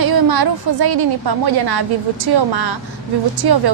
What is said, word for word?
iwe maarufu zaidi ni pamoja na vivutio ma, vivutio vya